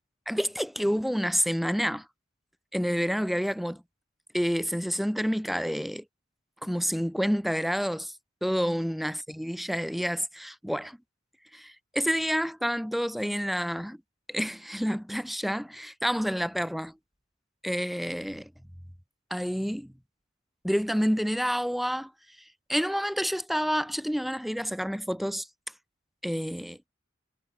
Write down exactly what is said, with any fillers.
¿Viste que hubo una semana en el verano que había como eh, sensación térmica de como cincuenta grados? Toda una seguidilla de días. Bueno, ese día estaban todos ahí en la, en la playa. Estábamos en La Perla. eh, ahí directamente en el agua. En un momento yo estaba, yo tenía ganas de ir a sacarme fotos eh,